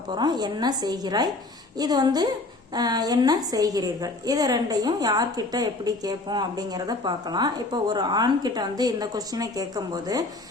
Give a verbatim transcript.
போறோம். என்ன செய்கிறாய், இது வந்து என்ன செய்கிறீர்கள். இது ரெண்டையும் யார்கிட்ட எப்படி கேட்போம் அப்படிங்கிறத பார்க்கலாம். இப்போ ஒரு ஆண் கிட்ட வந்து இந்த கொஸ்டினை கேட்கும் போது